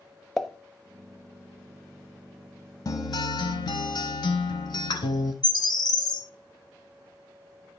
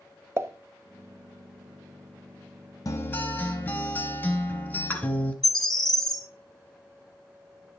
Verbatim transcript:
(no speech)